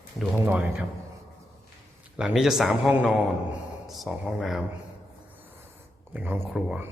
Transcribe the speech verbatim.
ดูห้องนอนกันครับหลังนี้จะสามห้องนอนสองห้องน้ำหนึ่งห้องครัว